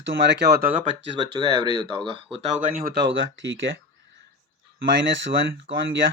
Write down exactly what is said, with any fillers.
तुम्हारा क्या होता होगा, पच्चीस बच्चों का एवरेज होता होगा, होता होगा नहीं होता होगा, ठीक है। माइनस वन कौन गया,